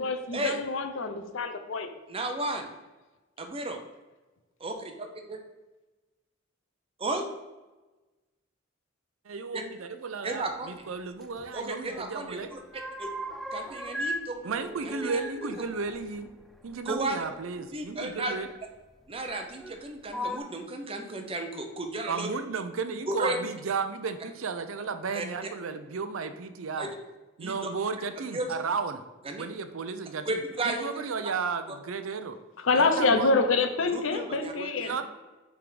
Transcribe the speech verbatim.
Because he hey. doesn't want to understand the point. Now one. Aguero. Okay. Okay. Oh? Main kui ke luen, kui ke luen li. Ini jadi apa please? Nara tinja kan kan kamu dong kan kan kencan ku ku jalan. Kamu dong kan ini kau bijam, ini ben picture aja kalau ben ya kalau ber bio my P T R. No more chatting around. When the police chatting. Kamu beri aja great hero. Kalau si Aguero kena pen ke pen ke.